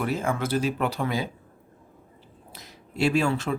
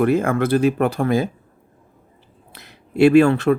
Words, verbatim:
করি। আমরা যদি প্রথমে এবি অংশ